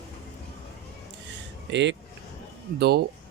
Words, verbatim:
एक दो